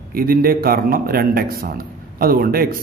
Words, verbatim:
ഇതിന്റെ കർണം രണ്ട് എക്സ് ആണ്. അതുകൊണ്ട് എക്സ്